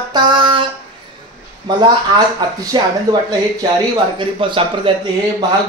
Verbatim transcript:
आता मला आज अतिशय आनंद वाटला. हे चारही वारकरी संप्रदायातले हे भाग